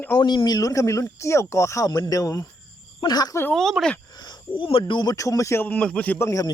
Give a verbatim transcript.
เอานี่มีลุ้นครับมีลุ้นเกี่ยวกอข้าวเหมือนเดิมมันหักเลยโอ้มาเนี่ยโอ้มาดูมาชมมาเชียร์มามาถือบ้างนี่ครับ